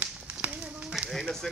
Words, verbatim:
هنا